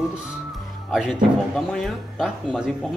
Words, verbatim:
A gente volta amanhã, tá? Com mais informações.